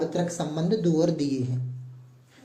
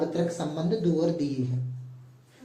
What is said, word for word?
पत्रक संबंध दो और दिए हैं।